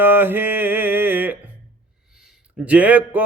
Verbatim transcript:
ਹੈ ਜੇ ਕੋ